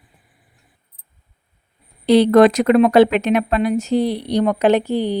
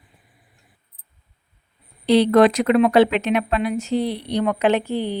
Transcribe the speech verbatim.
ఈ గోరుచిక్కుడు మొక్కలు పెట్టినప్పటి నుంచి ఈ మొక్కలకి